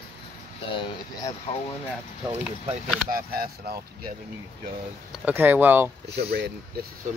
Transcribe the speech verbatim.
So if it has a hole in it, I have to totally replace it or bypass it altogether. New jug. Okay, well. It's a red. This is a